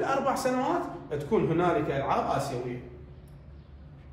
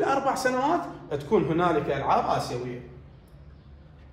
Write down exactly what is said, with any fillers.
أربع سنوات تكون هنالك ألعاب آسيوية.